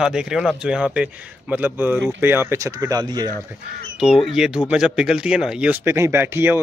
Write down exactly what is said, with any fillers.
हाँ देख रहे हो ना आप, जो यहाँ पे मतलब रूफ पे यहाँ पे छत पे डाली है यहाँ पे, तो ये धूप में जब पिघलती है ना, ये उस पे कहीं बैठी है